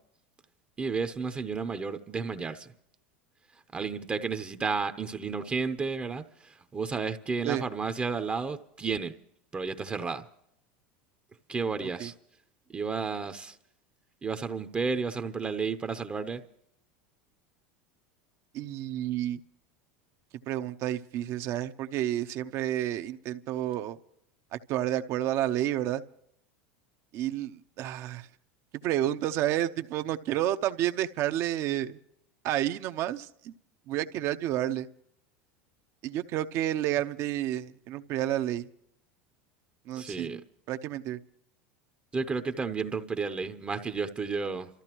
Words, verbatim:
Y ves una señora mayor desmayarse. Alguien grita que necesita insulina urgente, ¿verdad? Vos sabés que en la Sí, farmacia de al lado tienen, pero ya está cerrada. ¿Qué ok. harías? ¿Ibas, ibas a romper, ibas a romper la ley para salvarle? Y qué pregunta difícil, ¿sabes? Porque siempre intento actuar de acuerdo a la ley, ¿verdad? Y ah, qué pregunta, ¿sabes? Tipo, no quiero también dejarle ahí nomás. Voy a querer ayudarle. Y yo creo que legalmente rompería la ley. No, sí, Sí, ¿para qué mentir? yo creo que también rompería la ley, más que yo estudio